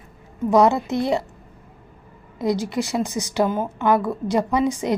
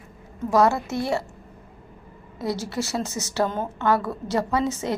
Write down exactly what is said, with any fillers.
ಭಾರತೀಯ education system ಹಾಗೂ Japanese